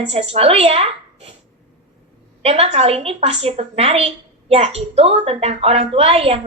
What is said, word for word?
Sehat selalu ya. Tema kali ini pasti menarik, yaitu tentang orang tua yang